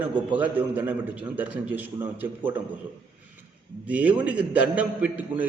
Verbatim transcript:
గొప్పగా దేవునికి దండం పెట్టొచ్చు, దర్శనం చేసుకున్నాం చెప్పుకోవటం కోసం. దేవునికి దండం పెట్టుకునే